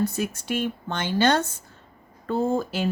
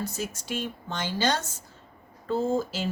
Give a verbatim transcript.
sixty minus two into